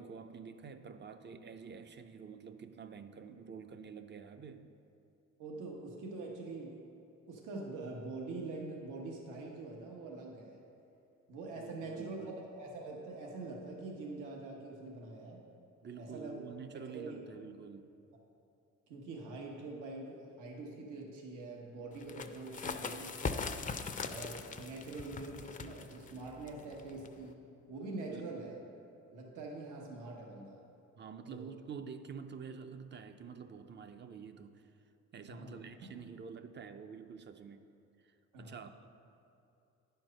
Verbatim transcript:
को आपने देखा है प्रभात एज ए एक्शन हीरो मतलब कितना भयंकर रोल करने लग गया है अभी। वो तो उसकी तो एक्चुअली उसका बॉडी लैंग्वेज बॉडी स्टाइल जो है ना वो अलग है, वो ऐसा नेचुरल ऐसा लगता है ऐसा लगता है कि जिम जा जा के उसने बनाया है, बिल्कुल नेचुरली लगता है बिल्कुल, क्योंकि हाइट वाइट हाइट उसकी भी अच्छी है, बॉडी नेचुरल स्मार्टनेस है फेस की वो भी नेचुरल है, लगता है कि हाँ स्मार्ट है बंदा। हाँ मतलब उसको देख के मतलब ऐसा लगता है कि मतलब बहुत मारेगा भाई ये तो, ऐसा मतलब एक्शन हीरो लगता है वो बिल्कुल सच में। अच्छा